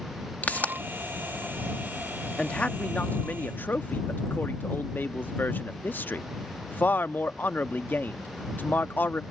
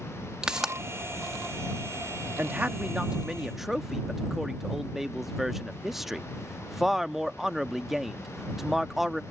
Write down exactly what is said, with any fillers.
And had we not many a trophy that, according to old Mabel's version of history, far more honourably gained, to mark our